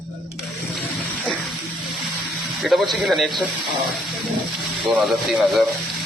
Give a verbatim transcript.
किती पैसे गेले नेटचे? दोन हजार तीन हजार